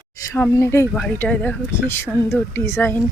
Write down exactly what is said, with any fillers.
সামনের এই বাড়িটায় দেখো কি সুন্দর ডিজাইন।